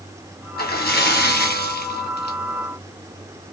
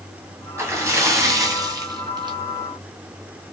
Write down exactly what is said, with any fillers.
(no speech)